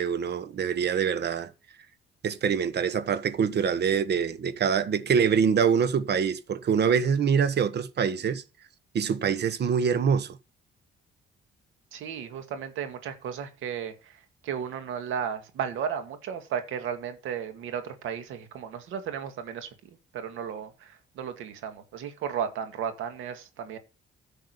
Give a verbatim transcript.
uno debería de verdad experimentar esa parte cultural de, de, de cada, de que le brinda a uno su país, porque uno a veces mira hacia otros países y su país es muy hermoso. Sí, justamente hay muchas cosas que, que uno no las valora mucho hasta que realmente mira otros países y es como, nosotros tenemos también eso aquí, pero no lo, no lo utilizamos. Así es con Roatán. Roatán es también